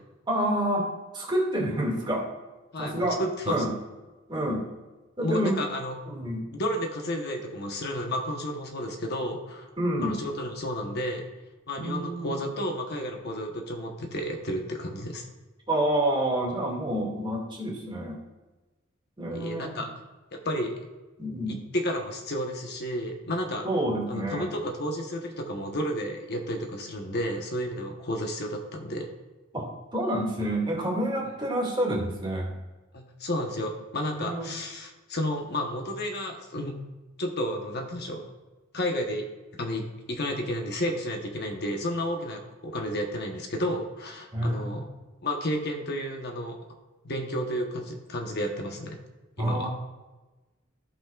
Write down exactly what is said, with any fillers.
ああ、作ってるんですか。さはい、もう作っすが。てます。うん。うん。だって、もうなんか、あの、うん。ドルで稼いだりとかもするので、まあこの仕事もそうですけど、他の仕うん。事でもそうなんで、まあう日本の口ん。座と、まあ海外の口座どっちも持っててやってるって感じです。ああ、じゃあもうバッチリですね。えいえ、なんー、か、やっぱり、うん。行ってからも必要ですし、まあなんか、そうですあの株ね。とか投資するときとかもドルでやったりとかするんで、そういう意味でも口座必要だったんで、あ、そうなんですね。え、株やってらっしゃるんですね。あ、そうなんですよ。まあなんか、ええ、その、まあ元手が、そのちょっとあの、なんて言うんでしょう。海外で、あの、い行かないといけないんで、セーブしないといけないんで、そんな大きなお金でやってないんですけど、あええ、の、まあ経験という名の、勉強という感じ、感じでやってますね。今は。ああ